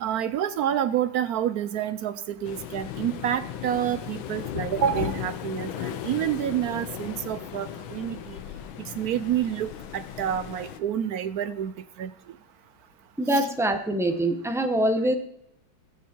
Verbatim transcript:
Uh, it was all about uh, how designs of cities can impact uh, people's life, their happiness, and even their uh, sense of uh, community. It's made me look at uh, my own neighborhood differently. That's fascinating. I have always